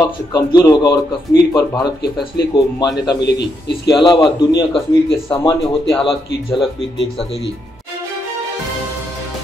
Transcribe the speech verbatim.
पक्ष कमजोर होगा और कश्मीर पर भारत के फैसले को मान्यता मिलेगी। इसके अलावा दुनिया कश्मीर के सामान्य होते हालात की झलक भी देख सकेगी।